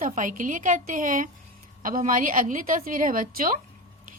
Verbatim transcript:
सफाई के लिए करते हैं। अब हमारी अगली तस्वीर है बच्चों,